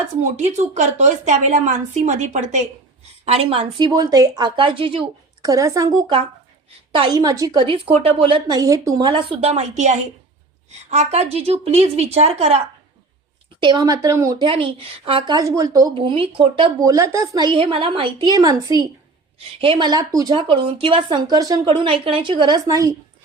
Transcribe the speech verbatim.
मोठी चूक करतोयस त्यावेळेला मानसी मध्ये पडते आणि मानसी बोलते, आकाश जिजू खरं सांगू का, ताई माझी कधीच खोटं बोलत नाही हे तुम्हाला सुद्धा माहिती आहे. आकाश जिजू प्लीज विचार करा. तेव्हा मात्र मोठ्याने आकाश बोलतो, भूमी खोटं बोलतच नाही हे मला माहिती आहे मानसी. हे मला तुझ्याकडून किंवा संकर्षणकडून ऐकण्याची गरज नाही.